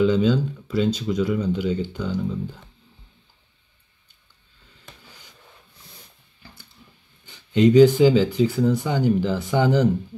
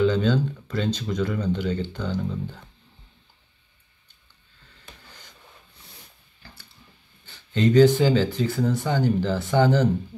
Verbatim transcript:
하려면 브랜치 구조를 만들어야겠다는 겁니다. 에이비에스의 매트릭스는 산입니다. 산은